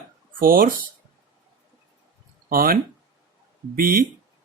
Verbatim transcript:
force on B